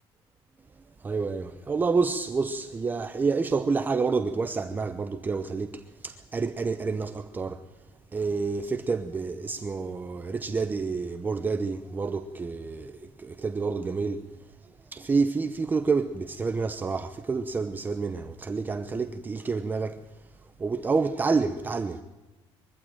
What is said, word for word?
ايوه ايوه والله. بص بص، هي هي قشطه وكل حاجه، برضه بتوسع دماغك برضه كده وتخليك قاري قاري قاري الناس اكتر. إيه، في كتاب اسمه ريتش دادي بور دادي برضه، الكتاب ده برضه جميل. في في في كتب كده بت- بتستفاد منها الصراحه، في كتب بتستفاد بتستفاد منها وتخليك يعني تخليك تقيل كده في دماغك، وبت او بتتعلم بتتعلم.